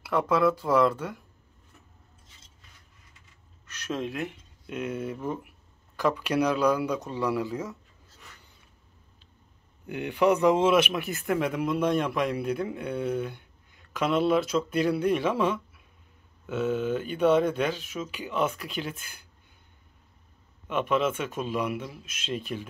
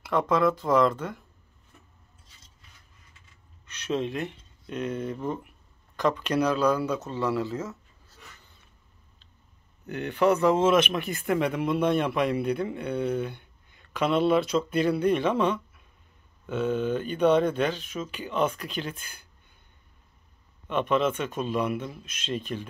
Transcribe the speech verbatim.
aparat vardı. Şöyle e, bu kapı kenarlarında kullanılıyor. E, fazla uğraşmak istemedim. Bundan yapayım dedim. E, kanallar çok derin değil ama e, idare eder. Şu askı kilit aparatı kullandım şu şekilde.